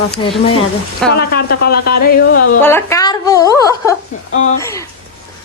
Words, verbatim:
कलाकार त कलाकारै हो अब कलाकार पो हो